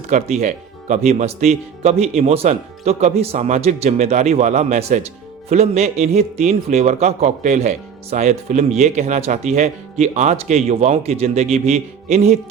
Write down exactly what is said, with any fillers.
करती है, कभी मस्ती, कभी इमोशन, तो कभी सामाजिक जिम्मेदारी वाला मैसेज। फिल्म में इन्हीं तीन फ्लेवर का कॉकटेल है। शायद फिल्म ये कहना चाहती है कि आज के युवाओं की जिंदगी भी इन्हीं